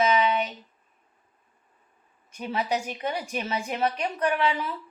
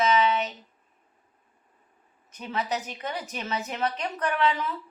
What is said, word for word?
By. જે માતાજી કરે જેમાં જેમાં કેમ કરવાનું?